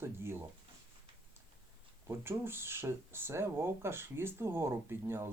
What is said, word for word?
то діло. Почувши се, вовка хвіст угору підняв.